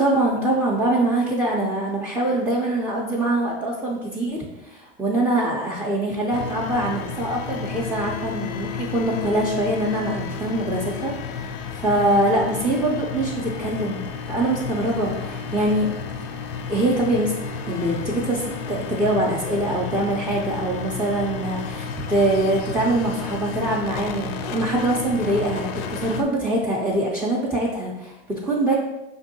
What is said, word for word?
طبعًا، طبعًا باعمل معاها كده، أنا أنا باحاول دايمًا إن أنا أقضّي معاها وقت أصلًا كتير، وإن أنا أخ يعني أخلّيها تعبّر عن نفسها أكتر، بحيث أنا عارفة إن ممكن يكون ضاغطة عليها شوية إن أنا نقلتها من مدرستها، فلأ بس هي برضه مش بتتكلم، فأنا مستغربة يعني هي طَب يا مِس اللي بتيجي تس ت تجاوب على أسئلة أو تعمل حاجة أو مثلًا ت تتعامل مع صحابها، تلعب معاهم، أمّا حد مثلًا بيضايقها، التصرفات بتاعتها، الريأكشنات بتاعتها بتكون باينة